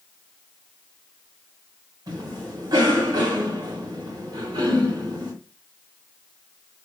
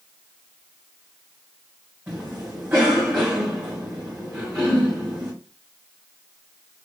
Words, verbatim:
(no speech)